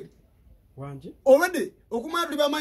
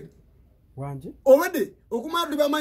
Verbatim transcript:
wanje obede okumadu bama